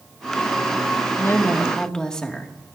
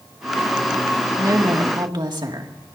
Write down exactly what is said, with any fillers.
Amen. God bless her.